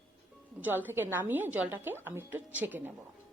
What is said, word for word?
জল থেকে নামিয়ে জলটাকে আমি একটু ছেঁকে নেব।